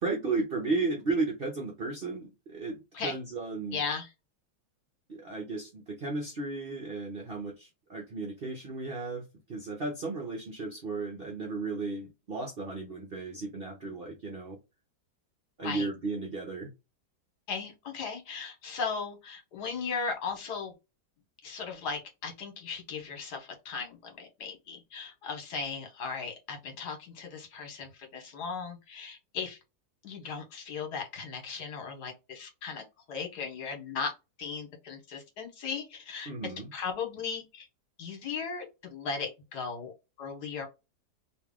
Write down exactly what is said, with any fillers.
Frankly, for me, it really depends on the person. It Okay. depends on, Yeah. I guess, the chemistry and how much our communication we have. Because I've had some relationships where I never really lost the honeymoon phase, even after like, you know, a Right. year of being together. Okay. Okay. So when you're also sort of like, I think you should give yourself a time limit, maybe, of saying, all right, I've been talking to this person for this long. If you don't feel that connection or like this kind of click and you're not seeing the consistency, it's Mhm. probably easier to let it go earlier